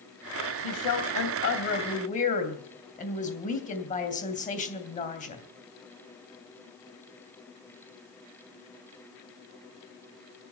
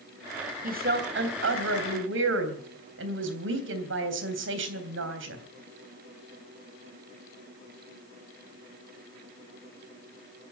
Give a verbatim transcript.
He felt unutterably weary, and was weakened by a sensation of nausea.